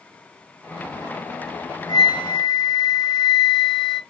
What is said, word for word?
(no speech)